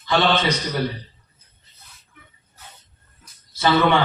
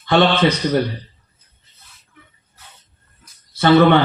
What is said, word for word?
हलक फेस्टिवल है, संग्रोमा